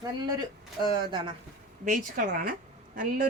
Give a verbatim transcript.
നല്ലൊരു ഇതാണ്, ബേജ് കളറാണ്, നല്ലൊരു